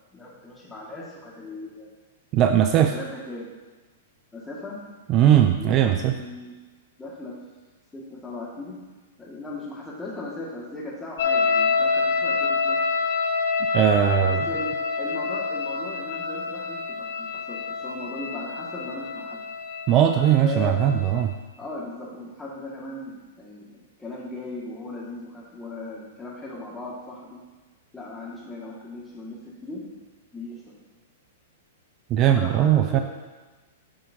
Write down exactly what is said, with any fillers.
لا كنت ماشي مع ناس، وكانت ال- لا مسافة. المسافة كام؟ مسافة امم ايوه مسافة. ممكن داخلة في ستة سبعة كيلو. لا مش ما حسبتهاش كمسافة، بس هي كانت ساعة وحاجة يعني، مش عارف كانت مسافة قد إيه بالظبط. بس آه يعني الموضوع الموضوع إن أنا ما انزلش لوحدي بتبقى ما بتحصلش، بس هو الموضوع بيبقى على حسب ما أنا ماشي مع حد. ما هو طبيعي ماشي مع آه، حد اه. اه بالظبط، والحد ده كمان يعني كلام جايب وهو لذيذ وخف وكلام حلو مع بعض صاحبي، لا ما عنديش مانع، ممكن نمشي ونلف كتير، دي قشطة. انما لو جامد حد اه فعلا.